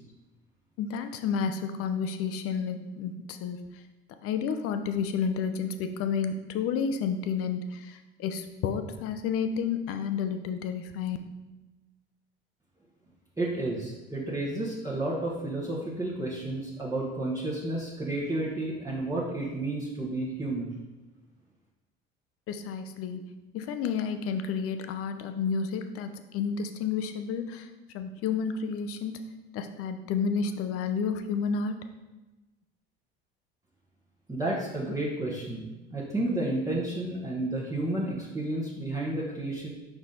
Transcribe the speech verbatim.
That's a massive conversation in itself. The idea of artificial intelligence becoming truly sentient is both fascinating and a little terrifying. It is. It raises a lot of philosophical questions about consciousness, creativity, and what it means to be human. Precisely. If an A I can create art or music that's indistinguishable from human creations, does that diminish the value of human art? That's a great question. I think the intention and the human experience behind the creation